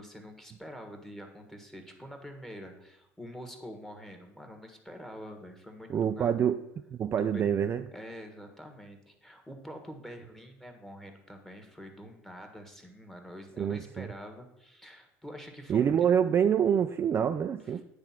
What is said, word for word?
Você nunca esperava de acontecer. Tipo na primeira, o Moscou morrendo. Mano, eu não esperava, velho. Foi muito do O pai nada. do, o pai do Denver, né? É, exatamente. O próprio Berlim, né, morrendo também, foi do nada, assim, mano. Eu, eu não Sim, sim. esperava. Tu acha que E foi ele muito. morreu bem no, no final, né? Assim.